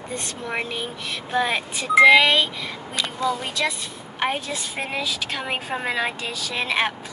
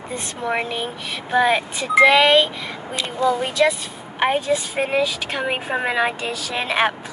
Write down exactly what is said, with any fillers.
this morning, but today we well we just I just finished coming from an audition at